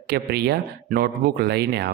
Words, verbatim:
કે પ્રિયા નોટબુક લઈને આવ.